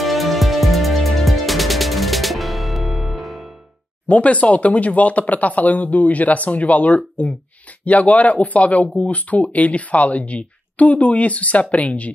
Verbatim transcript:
Bom, pessoal, estamos de volta para estar tá falando do Geração de Valor um. E agora o Flávio Augusto, ele fala de tudo isso se aprende